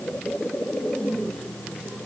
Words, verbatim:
(no speech)